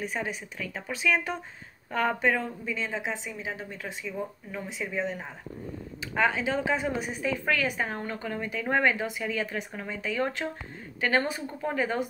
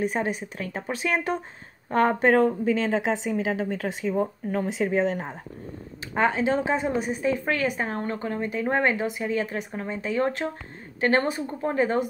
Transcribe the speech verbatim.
utilizar ese treinta por ciento, uh, pero viniendo a casa y mirando mi recibo no me sirvió de nada. Uh, en todo caso, los Stay Free están a uno con noventa y nueve, en doce haría tres con noventa y ocho. Tenemos un cupón de dos